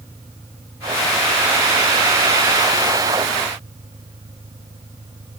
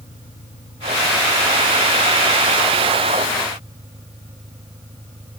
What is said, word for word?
(no speech)